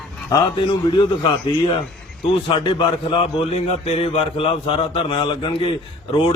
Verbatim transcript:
ਆ ਤੈਨੂੰ ਵੀਡੀਓ ਦਿਖਾਤੀ ਆ, ਤੂੰ ਸਾਡੇ ਬਰਖਲਾਫ ਬੋਲੇਗਾ, ਤੇਰੇ ਬਰਖਲਾਫ ਸਾਰਾ ਧਰਨਾ ਲੱਗਣਗੇ। ਰੋਡ